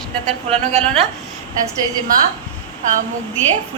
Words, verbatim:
সেটা তার ফোলানো গেল না। লাস্টে এই যে মা মুখ দিয়ে